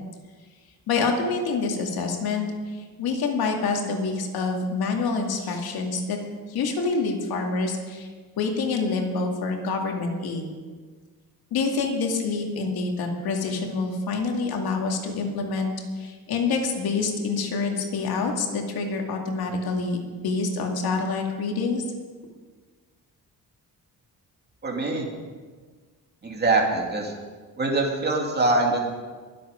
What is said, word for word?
By automating this assessment, we can bypass the weeks of manual inspections that usually leave farmers waiting in limbo for government aid. Do you think this leap in data and precision will finally allow us to implement index-based insurance payouts that trigger automatically based on satellite readings? For me, exactly, because where the fields are and the